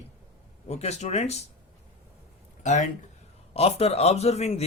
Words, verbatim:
Okay students, and after observing the